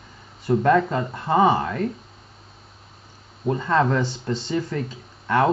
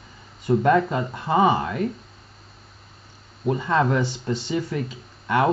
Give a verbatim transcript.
So back at high, we'll have a specific out